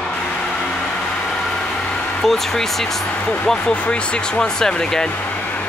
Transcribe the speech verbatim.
four three six one four three six one seven again.